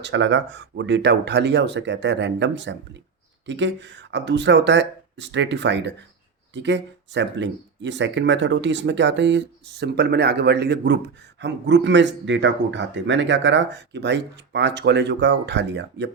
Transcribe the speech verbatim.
अच्छा लगा वो डेटा उठा लिया, उसे कहते हैं रैंडम सैम्पलिंग। ठीक है, अब दूसरा होता है स्ट्रेटिफाइड, ठीक है, सैम्पलिंग। ये सेकंड मेथड होती है। इसमें क्या आता है, ये सिंपल मैंने आगे वर्ड लिख दिया ग्रुप, हम ग्रुप में डेटा को उठाते। मैंने क्या करा कि भाई पांच कॉलेजों का उठा लिया या